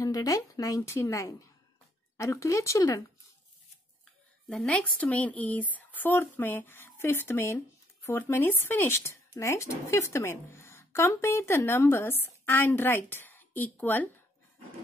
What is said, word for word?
hundred ninety-nine. Are you clear, children? The next main is fourth main, fifth main. Fourth main is finished. Next, fifth main. Compare the numbers and write equal,